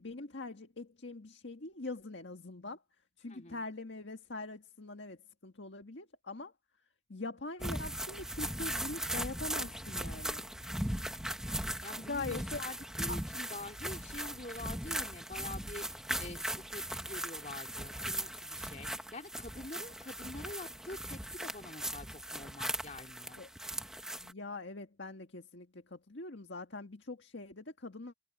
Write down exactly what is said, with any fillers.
benim tercih edeceğim bir şey değil yazın en azından. Çünkü hı hı. terleme vesaire açısından evet sıkıntı olabilir ama yapay bir yaptığın için bunu dayatamazsın yani. Yani gayet de erdikleri için dahi şey diyorlardı yani bayağı bir e, tepki görüyorlardı. Şey. Yani kadınların kadınlara yaptığı tepki de bana mesela çok normal gelmiyor. Ya evet ben de kesinlikle katılıyorum. Zaten birçok şeyde de kadınlar